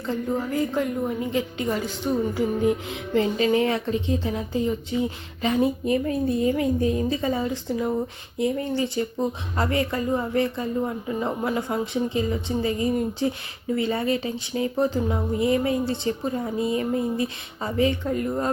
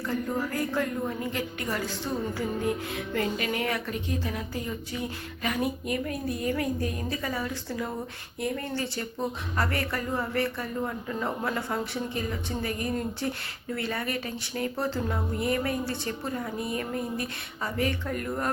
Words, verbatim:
కళ్ళు అవే కళ్ళు అని గట్టిగా అరుస్తూ ఉంటుంది. వెంటనే అక్కడికి తన అత్తయ్య వచ్చి, రాణి ఏమైంది ఏమైంది ఎందుకు అలా అరుస్తున్నావు, ఏమైంది చెప్పు, అవే కళ్ళు అవే కళ్ళు అంటున్నావు, మొన్న ఫంక్షన్కి వెళ్ళి వచ్చిన దగ్గర నుంచి నువ్వు ఇలాగే టెన్షన్ అయిపోతున్నావు, ఏమైంది చెప్పు రాణి ఏమైంది, అవే కళ్ళు